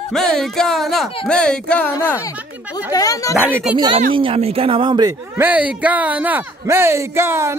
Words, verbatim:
Mexicana, mexicana. Ustedes no Dale comida a la niña mexicana, va, hombre. Mexicana, mexicana.